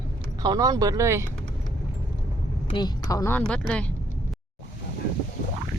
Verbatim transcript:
เขานอนเบิดเลยนี่เขานอนเบิดเลย